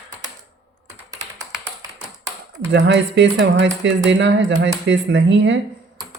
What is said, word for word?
जहाँ स्पेस है वहाँ स्पेस देना है, जहाँ स्पेस नहीं है